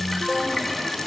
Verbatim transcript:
(no speech)